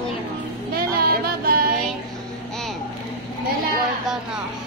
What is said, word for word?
Bella, bye-bye. And Bella, we're gonna